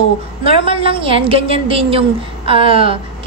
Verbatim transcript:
normal lang yan. Ganyan din yung uh,